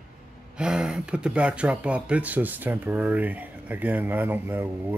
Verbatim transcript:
Put the backdrop up. It's just temporary. Again, I don't know